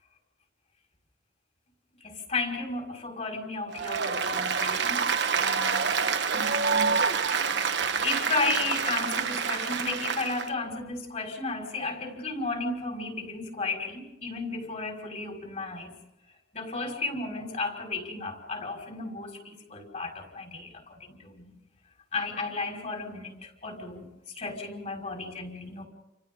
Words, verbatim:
Yes, thank you mo- for calling me out here. If I answer this question, like if I have to answer this question, I'll say a typical morning for me begins quietly, even before I fully open my eyes. The first few moments after waking up are often the most peaceful part of my day, according to me. I, I lie for a minute or two, stretching my body gently, no